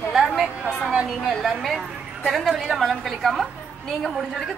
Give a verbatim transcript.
எல்லாருமே பசங்க நீங்க எல்லாருமே திறந்த வெளியில மலம் கழிக்காம நீங்க முடிஞ்ச வரைக்கும்